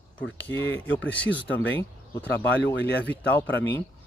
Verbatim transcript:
porque eu preciso também, o trabalho ele é vital para mim,